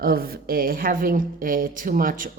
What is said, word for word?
of uh, having uh, too much